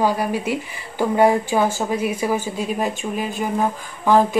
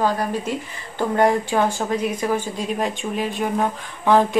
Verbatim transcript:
আগামী দিন তোমরা সবাই জিজ্ঞাসা করছো দিদি ভাই চুলের জন্য